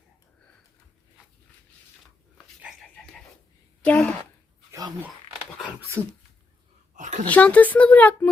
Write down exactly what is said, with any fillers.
Gel. Yağmur bakar mısın? Arkadaşlar. Çantasını bırakmış.